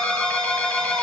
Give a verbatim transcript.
(no speech)